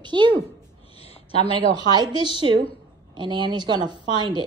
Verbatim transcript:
Pew. So I'm going to go hide this shoe, and Annie's going to find it.